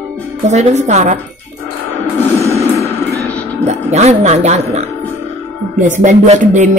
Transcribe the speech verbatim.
Masa itu sekarat. Enggak, jangan kena, jangan kena. sembilan puluh dua tuh damage.